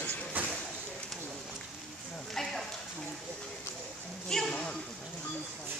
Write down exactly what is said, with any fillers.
Ecco.